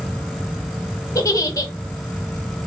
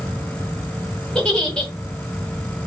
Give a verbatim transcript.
(no speech)